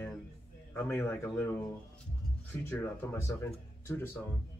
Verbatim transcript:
and I made like a little feature. I put myself into the song.